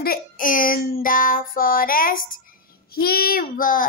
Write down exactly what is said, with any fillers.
In the forest he was